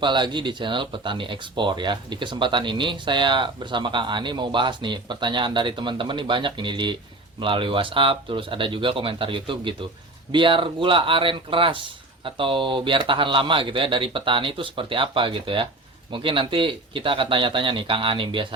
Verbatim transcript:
Apalagi di channel Petani Ekspor ya. Di kesempatan ini saya bersama Kang Ani mau bahas nih pertanyaan dari teman-teman nih, banyak ini di melalui WhatsApp, terus ada juga komentar YouTube gitu. Biar gula aren keras atau biar tahan lama gitu ya dari petani itu seperti apa gitu ya. Mungkin nanti kita akan tanya-tanya nih Kang Ani biasa